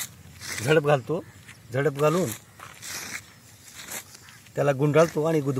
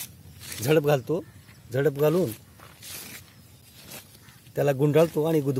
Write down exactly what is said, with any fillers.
झडप घालतो. झडप घालून त्याला गुंडाळतो आणि गुद